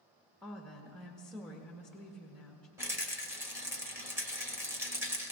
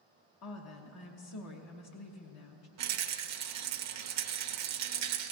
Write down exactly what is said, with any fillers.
Ah then, I am sorry, I must leave you now.